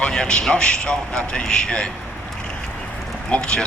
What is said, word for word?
koniecznością na tej ziemi. Mógł cię